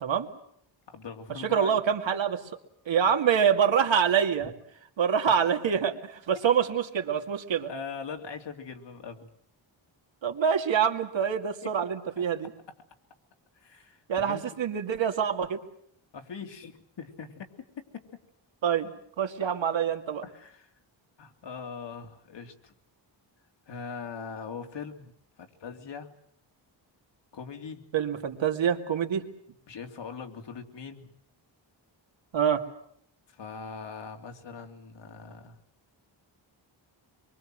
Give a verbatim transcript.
تمام. عبد الغفور مش فاكر والله كام حلقه، بس يا عم براها عليا براها عليا بس هو مسموس كده مسموس كده. آه لا عايشه في جلباب ابي. طب ماشي يا عم، انت ايه ده السرعه اللي انت فيها دي؟ يعني حسسني ان الدنيا صعبه كده. مفيش. طيب خش يا عم عليا انت بقى. اه قشطه. آه هو فيلم فانتازيا كوميدي. فيلم فانتازيا كوميدي. مش هينفع اقول لك بطولة مين. اه فمثلا آه